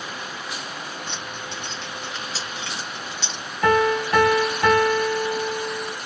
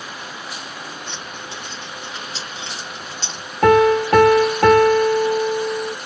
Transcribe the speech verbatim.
(no speech)